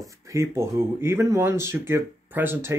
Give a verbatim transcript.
people who, even ones who give presentations